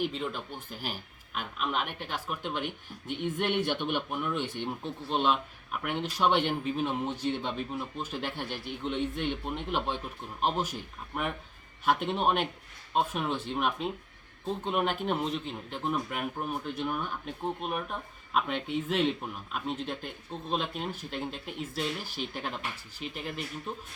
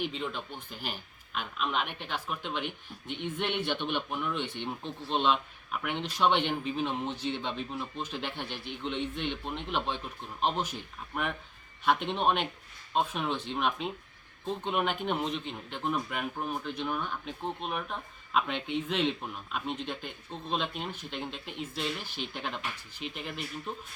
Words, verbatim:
এই ভিডিওটা পড়ছে। হ্যাঁ, আর আমরা আরেকটা কাজ করতে পারি যে ইসরায়েলি যতগুলো পণ্য রয়েছে যেমন কোকোকোলা, আপনারা কিন্তু সবাই জানেন বিভিন্ন মসজিদে বা বিভিন্ন পোস্টে দেখা যায় যে এগুলো ইসরায়েলি পণ্য, এগুলো বয়কট করুন। অবশ্যই আপনার হাতে কিন্তু অনেক অপশন রয়েছে, যেমন আপনি কোকোকোলা না কিনে মোজো কিনুন, এটা কোনো ব্র্যান্ড প্রমোটের জন্য না। আপনি কোকোকোলাটা আপনার একটা ইসরায়েলি পণ্য, আপনি যদি একটা কোকোকোলা কিনেন সেটা কিন্তু একটা ইসরায়েলে সেই টাকাটা পাচ্ছে, সেই টাকা দিয়ে কিন্তু